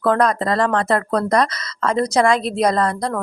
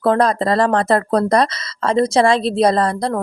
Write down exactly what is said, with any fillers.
ಕುತ್ಕೊಂಡು ಆತರ ಎಲ್ಲ ಮಾತಾಡ್ಕೊಂತ ಅದು ಚೆನ್ನಾಗಿದ್ಯಲ್ಲ ಅಂತ ನೋಡ್--